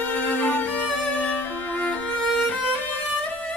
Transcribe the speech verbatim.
(no speech)